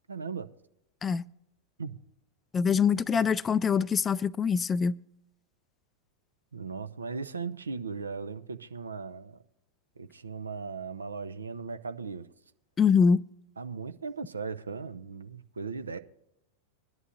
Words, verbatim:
Caramba. É, Hum. eu vejo muito criador de conteúdo que sofre com isso, viu? Nossa, mas esse é antigo já. Eu lembro que eu tinha uma, eu tinha uma, uma lojinha no Mercado Livre. Uhum. Há muito tempo atrás, foi uma coisa de ideia.